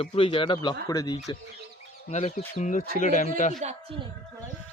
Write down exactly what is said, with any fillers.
পুরো এই জায়গাটা ব্লক করে দিয়েছে, নাহলে খুব সুন্দর ছিল ড্যামটা।